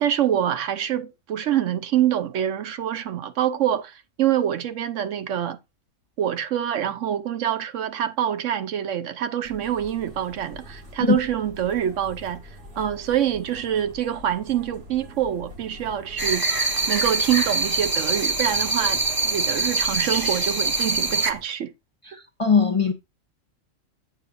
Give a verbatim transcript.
但是我还是不是很能听懂别人说什么。包括因为我这边的那个火车，然后公交车它报站这类的，它都是没有英语报站的，它都是用德语报站。呃，所以就是这个环境就逼迫我必须要去能够听懂一些德语，不然的话自己的日常生活就会进行不下去。哦，明